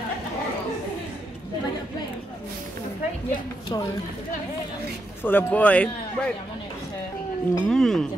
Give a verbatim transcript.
Yeah. Sorry. For the boy. Mmm.